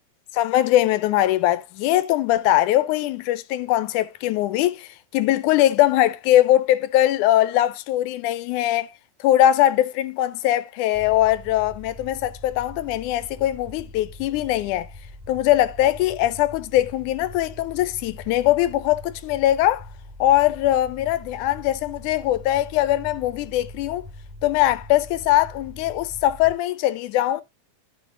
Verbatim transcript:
समझ गई मैं तुम्हारी बात। ये तुम बता रहे हो कोई इंटरेस्टिंग कॉन्सेप्ट की मूवी, कि बिल्कुल एकदम हटके, वो टिपिकल लव स्टोरी नहीं है, थोड़ा सा डिफरेंट कॉन्सेप्ट है। और अ, मैं तुम्हें सच बताऊं तो मैंने ऐसी कोई मूवी देखी भी नहीं है। तो मुझे लगता है कि ऐसा कुछ देखूंगी ना, तो एक तो मुझे सीखने को भी बहुत कुछ मिलेगा, और अ, मेरा ध्यान जैसे मुझे होता है कि अगर मैं मूवी देख रही हूँ तो मैं एक्टर्स के साथ उनके उस सफर में ही चली जाऊं,